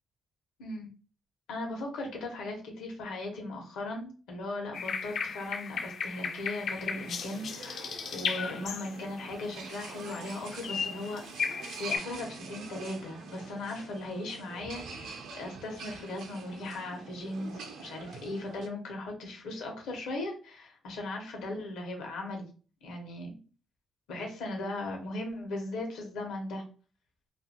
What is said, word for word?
إمم. أنا بافكّر كده في حاجات كتير في حياتي مؤخرًا، اللي هو لأ بطّلت فعلًا أبقى استهلاكية قدر الإمكان، ومهمًا كان الحاجة شكلها حلو عليها offer بس اللي هو هي آخرها بشهرين تلاتة بس أنا عارفة اللي هيعيش معايا أستثمر في جزمة مريحة، في جينز، مش عارف إيه، فده اللي ممكن أحط فيه فلوس أكتر شوية، عشان عارفة ده اللي هيبقى عملي، يعني باحس إن ده مهم بالذات في الزمن ده.